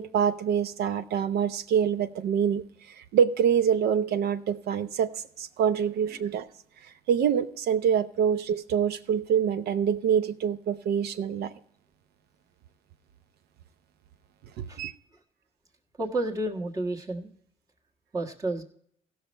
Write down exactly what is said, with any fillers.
pathways that uh, merge scale with meaning. Degrees alone cannot define success, contribution does. A human centered approach restores fulfillment and dignity to professional life. Purpose driven motivation fosters